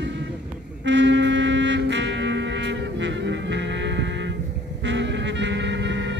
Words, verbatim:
(no speech)